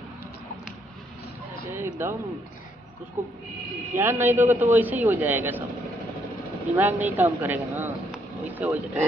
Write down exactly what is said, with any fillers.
एकदम उसको ध्यान नहीं दोगे तो वैसे ही हो जाएगा सब, दिमाग नहीं काम करेगा ना, वैसे हो जाएगा।